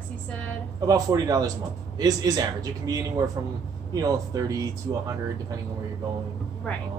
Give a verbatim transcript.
He said about forty dollars a month is is average. It can be anywhere from, you know, thirty to a hundred depending on where you're going. Right. Um,